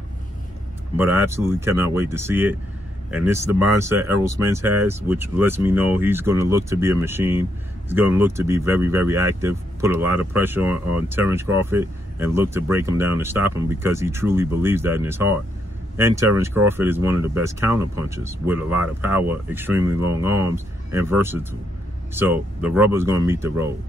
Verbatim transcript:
But I absolutely cannot wait to see it. And this is the mindset Errol Spence has, which lets me know he's going to look to be a machine. He's going to look to be very, very active, put a lot of pressure on, on Terence Crawford, and look to break him down and stop him, because he truly believes that in his heart. And Terence Crawford is one of the best counter punchers with a lot of power, extremely long arms, and versatile. So the rubber's going to meet the road.